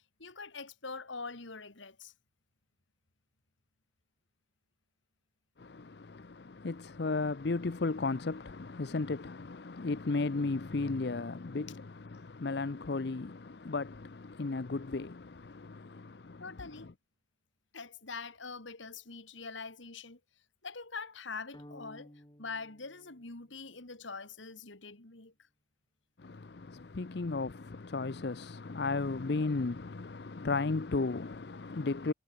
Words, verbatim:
You could explore all your regrets. It's a beautiful concept, isn't it? It made me feel a bit melancholy, but in a good way. Totally. It's that a bittersweet realization that you can't have it all, but there is a beauty in the choices you did make. Speaking of choices, I've been trying to declutter